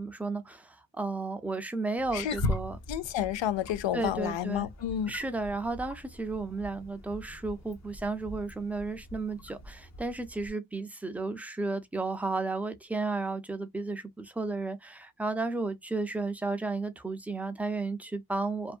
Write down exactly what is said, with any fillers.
怎么说呢？呃，我是没有是这个金钱上的这种对往来吗？对对，嗯。是的。然后当时其实我们两个都是互不相识，或者说没有认识那么久，但是其实彼此都是有好好聊过天啊，然后觉得彼此是不错的人。然后当时我去的是很需要这样一个途径，然后他愿意去帮我。